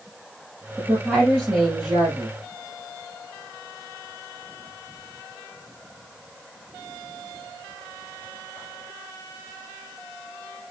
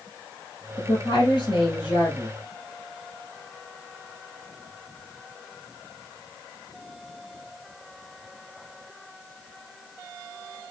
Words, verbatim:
The proprietor's name is Yardi.